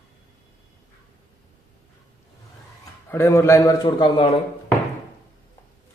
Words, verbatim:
അവിടെയും ഒരു ലൈൻ വരച്ചു കൊടുക്കാവുന്നതാണ്.